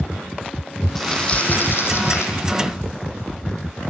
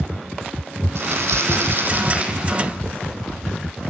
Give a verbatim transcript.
(no speech)